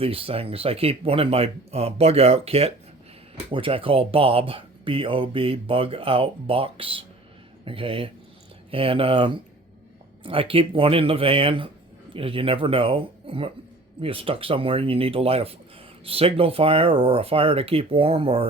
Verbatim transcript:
these things. I keep one in my uh, bug out kit, which I call Bob, B O B, bug out box. Okay, and um, I keep one in the van. You never know. You're stuck somewhere and you need to light a signal fire or a fire to keep warm, or